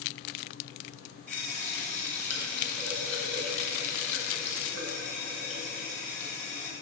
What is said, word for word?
(no speech)